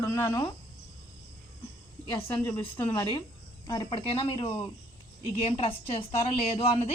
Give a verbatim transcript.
ఉన్నాను. ఎస్ అని చూపిస్తుంది. మరి మరి ఇప్పటికైనా మీరు ఈ గేమ్ ట్రస్ట్ చేస్తారో లేదో అన్నది